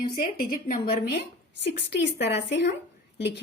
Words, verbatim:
उसे digit number में sixty इस तरह से हम लिखें।